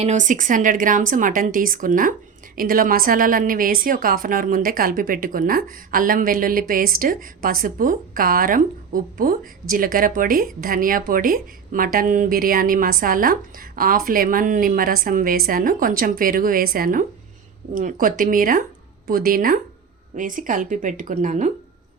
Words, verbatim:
నేను six hundred grams mutton తీసుకున్నా. ఇందులో మసాలాలన్నీ వేసి ఒక హాఫ్ అన్ అవర్ ముందే కలిపి పెట్టుకున్నా. అల్లం వెల్లుల్లి పేస్ట్, పసుపు, కారం, ఉప్పు, జీలకర్ర పొడి, ధనియా పొడి, mutton biryani masala, half lemon నిమ్మరసం వేశాను, కొంచెం పెరుగు వేశాను, కొత్తిమీర, పుదీనా వేసి కలిపి పెట్టుకున్నాను.